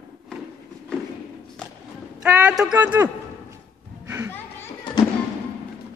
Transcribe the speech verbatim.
Ah, tocou tu!